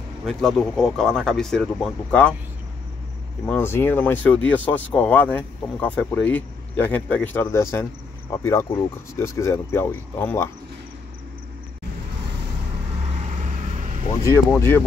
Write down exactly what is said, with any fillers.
O ventilador vou colocar lá na cabeceira do banco do carro. E manzinha, amanheceu o dia, só se escovar, né? Toma um café por aí e a gente pega a estrada descendo pra Piracuruca, se Deus quiser, no Piauí. Então vamos lá. Bom dia, bom dia.